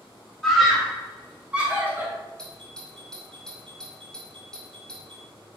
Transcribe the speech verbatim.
(no speech)